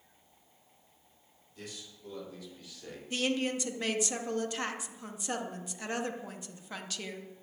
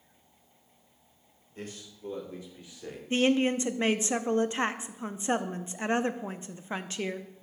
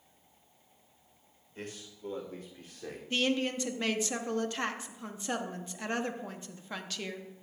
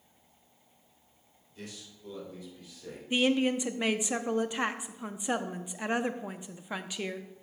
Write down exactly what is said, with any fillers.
This will at least be safe. The Indians had made several attacks upon settlements at other points of the frontier,